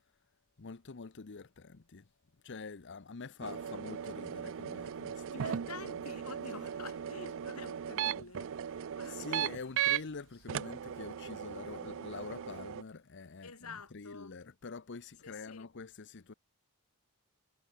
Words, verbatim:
Molto molto divertenti. Cioè, a, a me fa, fa molto ridere come, come Divertenti? Oddio, non è un thriller. Sì, è un thriller perché ovviamente chi ha ucciso la, Laura Palmer è, è un Esatto. thriller, però poi si Sì, creano sì. queste situazioni